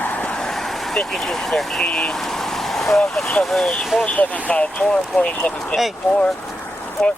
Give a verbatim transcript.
fifty-two thirteen. Alpha covers four seven five four, forty-seven fifty-four. Hey. Report